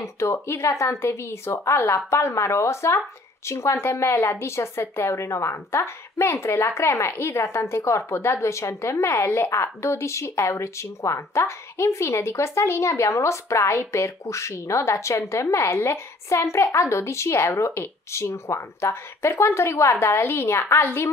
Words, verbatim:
idratante viso alla palma rosa, cinquanta millilitri a diciassette e novanta euro, mentre la crema idratante corpo da duecento millilitri a dodici e cinquanta euro. Infine di questa linea abbiamo lo spray per cuscino da cento millilitri, sempre a dodici e cinquanta euro. Per quanto riguarda la linea al limone,